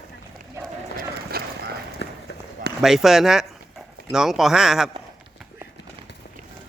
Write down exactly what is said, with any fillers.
ใบเฟิร์นฮะน้องป .ห้า ครับ